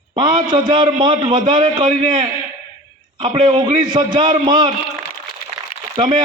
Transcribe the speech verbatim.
પાંચ હજાર મત વધારે કરીને આપણે ઓગણીસ હજાર મત તમે